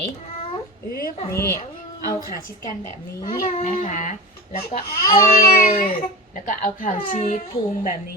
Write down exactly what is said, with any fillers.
อึ๊บนี่เอาขาชิดกันแบบนี้นะคะแล้วก็เออแล้วก็เอาเข่าชิดพุงแบบนี้